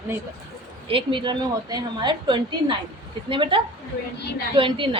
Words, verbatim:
नहीं पता। एक मीटर में होते हैं हमारे ट्वेंटी नाइन, कितने बेटा? Twenty nine.